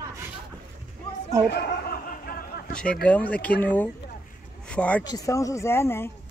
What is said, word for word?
Opa. Chegamos aqui no Forte São José, né?